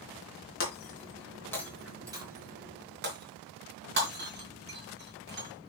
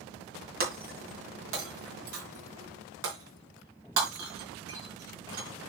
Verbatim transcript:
(no speech)